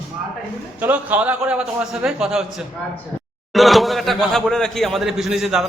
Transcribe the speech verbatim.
চলো খাওয়া দাওয়া করে আবার তোমার সাথে কথা হচ্ছে। তোমাদের একটা কথা বলে রাখি, আমাদের পিছনে যে দাদা